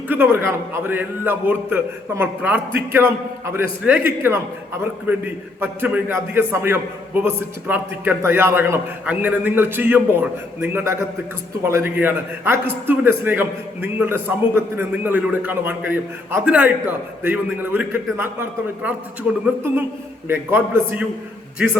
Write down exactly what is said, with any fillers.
ക്കുന്നവർ കാണും. അവരെ എല്ലാം ഓർത്ത് നമ്മൾ പ്രാർത്ഥിക്കണം, അവരെ സ്നേഹിക്കണം. അവർക്ക് വേണ്ടി പറ്റുമെങ്കിൽ അധിക സമയം ഉപവസിച്ച് പ്രാർത്ഥിക്കാൻ തയ്യാറാകണം. അങ്ങനെ നിങ്ങൾ ചെയ്യുമ്പോൾ നിങ്ങളുടെ അകത്ത് ക്രിസ്തു വളരുകയാണ്. ആ ക്രിസ്തുവിന്റെ സ്നേഹം നിങ്ങളുടെ സമൂഹത്തിന് നിങ്ങളിലൂടെ കാണുവാൻ കഴിയും. അതിനായിട്ട് ദൈവം നിങ്ങളെ ഒരുക്കട്ടെ. ആത്മാർത്ഥമായി പ്രാർത്ഥിച്ചുകൊണ്ട് നിർത്തുന്നു. May God bless you. Jesus